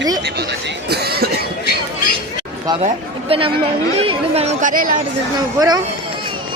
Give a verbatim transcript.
இப்போ நம்ம வந்து இது கரையில் ஆடுறது நம்ம போகிறோம்.